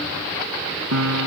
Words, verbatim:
(no speech)